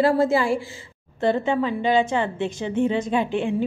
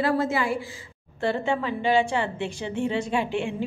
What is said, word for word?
मध्ये आहे. तर त्या मंडळाच्या अध्यक्ष धीरज घाटे यांनी